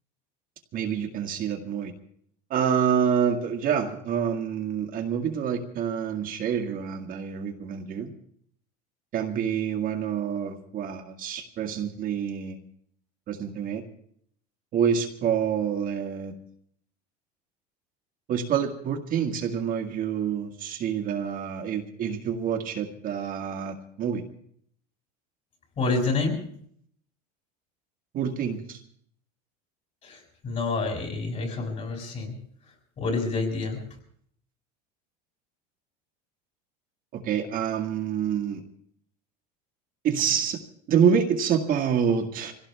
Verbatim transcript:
Maybe you can see that movie. And yeah, um, a movie that I can share you and I recommend you can be one of was recently recently made, who is called uh, who is called Poor Things. I don't know if you see the if if you watched that movie. What is the name? Poor Things. No, I I have never seen. What is the idea? Okay, um, it's the movie. It's about